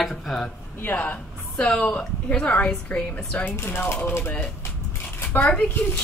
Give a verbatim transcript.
Like a pet. Yeah. So here's our ice cream. It's starting to melt a little bit. Barbecue